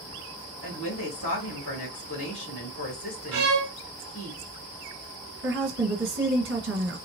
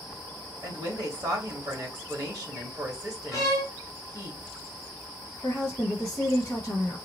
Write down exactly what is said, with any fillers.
And when they sought him for an explanation and for assistance, he... Her husband, with a soothing touch on her